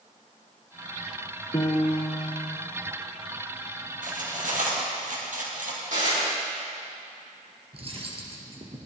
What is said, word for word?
(no speech)